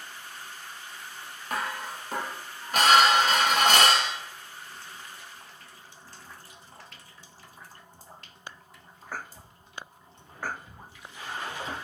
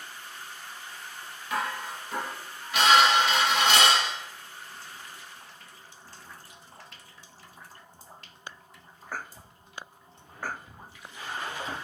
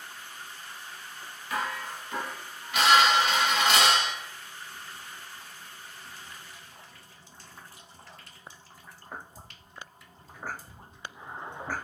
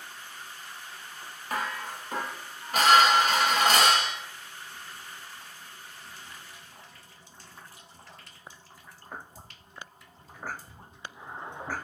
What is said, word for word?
(no speech)